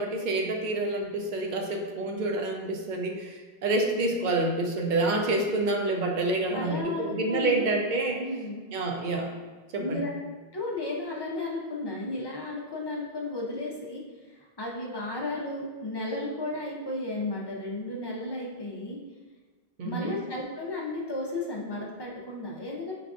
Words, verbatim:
కాబట్టి సేద తీరాలనిపిస్తది. కాసేపు ఫోను చూడాలనిపిస్తది. రెస్ట్ తీసుకోవాలనిపిస్తుంటది. ఆ! చేసుకుందాంలే బట్టలే గదా! అని. ఇప్పుడు ఆ! పిల్లలేంటంటే హ్మ్. యాహ్! యాహ్! చెప్పండి. మీరన్నట్టు నేను అలానే అనుకున్నా. ఇలా అనుకోని, అనుకోని వదిలేసి అవి వారాలు, నెలలు కూడా అయిపోయాయన్నమాట. రెండు నెలలయిపోయి హుహు. మళ్ళా షెల్ఫ్‌లోనే అన్నీ తోసేసాను మడత పెట్టకుండా. ఎందుకంటే